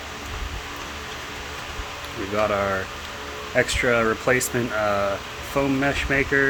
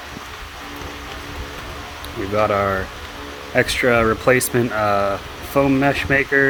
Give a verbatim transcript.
We've got our extra replacement uh, foam mesh maker.